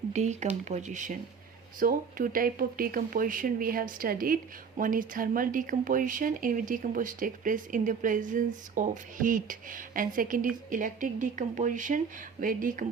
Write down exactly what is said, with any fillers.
decomposition. So two type of decomposition we have studied. One is thermal decomposition, in which decomposition takes place in the presence of heat, and second is electric decomposition, where decomposition